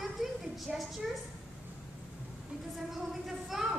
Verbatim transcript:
I'm doing the gestures because I'm holding the phone.